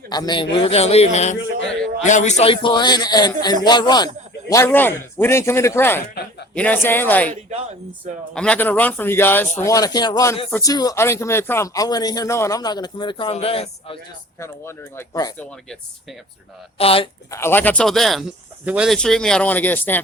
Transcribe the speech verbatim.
I mean, we were going to leave, man. Yeah, we saw you pull in, and, and why run? Why run? We didn't commit a crime. You know what I'm saying? Like, I'm not going to run from you guys. For one, I can't run. For two, I didn't commit a crime. I went in here knowing I'm not going to commit a crime today. I was just kind of wondering, like, do you still want to get stamps or not? Uh, like I told them, the way they treat me, I don't want to get a stamp.